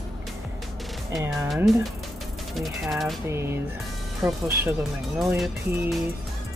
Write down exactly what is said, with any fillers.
And we have these purple sugar magnolia peas.